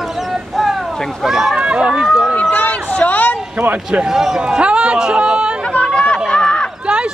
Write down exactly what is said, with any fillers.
Cheng's got him. Oh, he's got him. Keep going, Sean! Come on, Cheng. Come on, Sean!